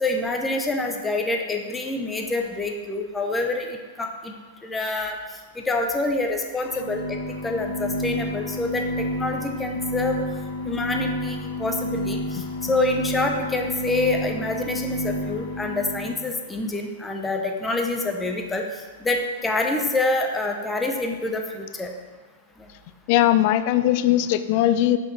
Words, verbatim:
So imagination has guided every major breakthrough. However, it co- it uh, it also is responsible, ethical, and sustainable, so that technology can serve humanity possibly. So in short, we can say uh, imagination is a fuel, and the science is engine, and uh, technology is a vehicle that carries uh, uh, carries into the future. Yeah. Yeah, my conclusion is technology